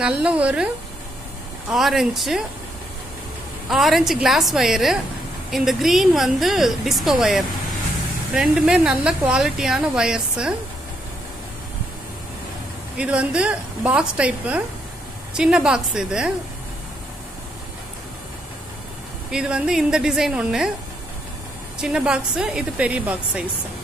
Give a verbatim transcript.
நல்ல ஒரு orange orange class wire, இந்த கிரீன் வந்து டிஸ்கோ வயர். ரெண்டுமே நல்ல குவாலிட்டியான வயர்ஸ். இது வந்து பாக்ஸ் டைப்பு, சின்ன பாக்ஸ். இது இது வந்து இந்த டிசைன் ஒன்று சின்ன பாக்ஸ், இது பெரிய பாக்ஸ் சைஸ்.